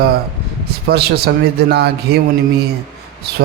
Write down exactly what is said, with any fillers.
स्पर्श संवेदना घेऊन मी